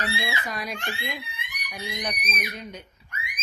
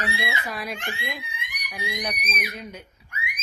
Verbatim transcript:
എന്തോ സാധനം ഇട്ടിട്ട് നല്ല കുളിരുണ്ട്.